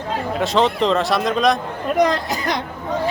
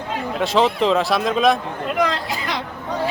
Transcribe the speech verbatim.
এটা সত্তর। আর সামনের গুলা